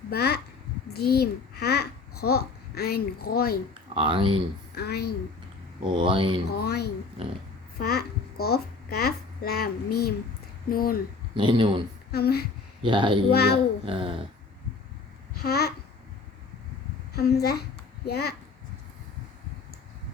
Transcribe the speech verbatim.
ba, jim, ha, kho, ain, ghoin. Ain. Ain. Ghoin. Ghoin. Fa, kof, kaf, lam, mim, nun. Này nun. Dài. Wow. À. Ha, hamza, ya.